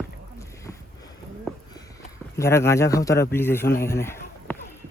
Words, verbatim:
যারা গাঁজা খাও তারা প্লিজ এসো না এখানে।